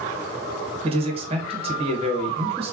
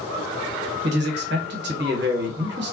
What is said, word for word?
It is expected to be a very interesting